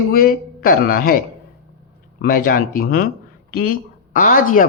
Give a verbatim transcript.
हुए करना है। मैं जानती हूँ कि आज यह